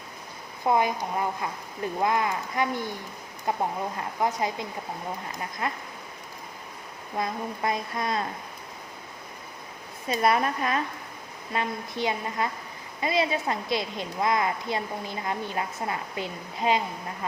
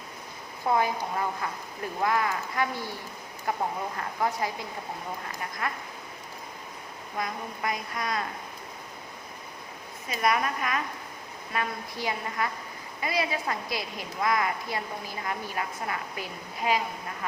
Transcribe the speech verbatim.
ฟอยล์ของเราค่ะหรือว่าถ้ามีกระป๋องโลหะก็ใช้เป็นกระป๋องโลหะนะคะวางลงไปค่ะเสร็จแล้วนะคะนำเทียนนะคะนักเรียนจะสังเกตเห็นว่าเทียนตรงนี้นะคะมีลักษณะเป็นแท่งนะคะ